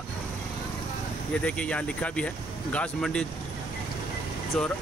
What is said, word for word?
ये देखिए यहाँ लिखा भी है घास मंडी चौर